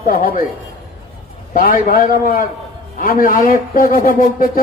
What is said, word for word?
হবে। তাই ভাইরা আমার, আমি আরেকটা কথা বলতে চাই।